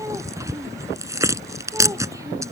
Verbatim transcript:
(no speech)